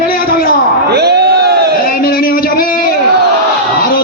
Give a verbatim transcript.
নেওয়া যাবে না।